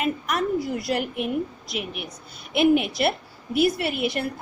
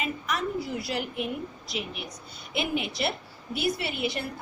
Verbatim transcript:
and unusual in changes. In nature, these variations